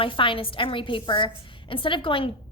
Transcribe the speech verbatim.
my finest emery paper, instead of going